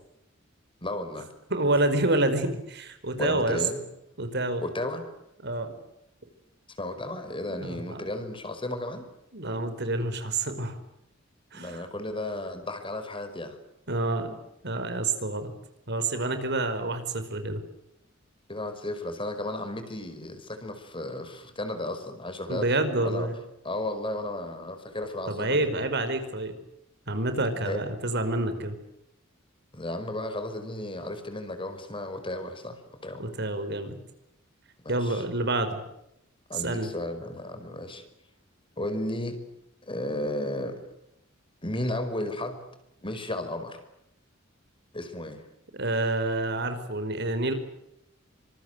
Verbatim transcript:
لا والله. ولا دي ولا دي. ولا اوتاوا يا اسطى. مونتريال. اوتاوا. اوتاوا. اه. اسمها اوتاوا؟ ايه ده؟ يعني اه. مونتريال مش عاصمة كمان؟ لا، مونتريال مش عاصمة. ده انا كل ده ضحك عليا في حياتي يعني. اه لا يا اسطى، غلط. خلاص، يبقى انا كده واحد صفر كده. كده واحد صفر. بس انا كمان عمتي ساكنة في في كندا اصلا، عايشة في بجد جلاسكو، وانا والله. اه والله وانا فاكرها في طب العاصمة عيب عيب كده. عليك طيب. عمتك ايه هتزعل منك كده. يا عم بقى خلاص، اديني عرفت منك اهو، اسمها اوتاوا صح؟ اوتاوا. اوتاوا جامد. يلا ماشي. اللي بعده. اديك اسألني. سؤال انا يا عم، ماشي. قول لي. آه مين اول حد مشي على القمر؟ اسمه ايه؟ آه عارفه، ني- نيل.